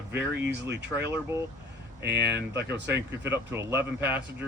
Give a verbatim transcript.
very easily trailerable, and like I was saying, could fit up to eleven passengers.